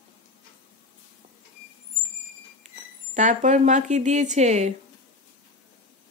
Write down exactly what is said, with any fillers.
তারপর মা কি দিয়েছে?